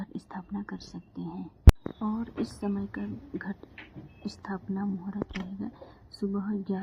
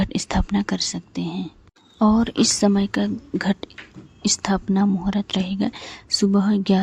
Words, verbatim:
घट स्थापना कर सकते हैं। और इस समय का घट स्थापना मुहूर्त रहेगा सुबह ग्यारह